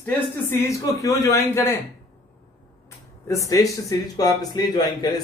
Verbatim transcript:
Test series को क्यों join करें? इस टेस्ट सीरीज को आप इसलिए ज्वाइन करें